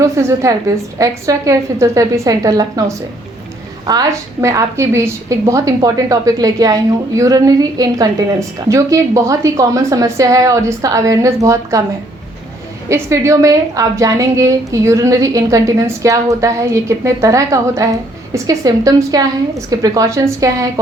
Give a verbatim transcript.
Physiotherapist extra care physiotherapy centre Lucknow से आज मैं आपके बीच एक बहुत इंपॉर्टेंट टॉपिक लेके आई हूँ, यूरिनरी इनकंटिनेंस का, जो कि एक बहुत ही कॉमन समस्या है और जिसका अवेयरनेस बहुत कम है। इस वीडियो में आप जानेंगे कि यूरिनरी इनकंटिनेंस क्या होता है, ये कितने तरह का होता है, इसके सिम्टम्स क्या हैं, इसके प्रिकॉशंस क्या हैं,